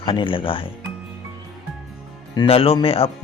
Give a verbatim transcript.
आने लगा है। नलों में अब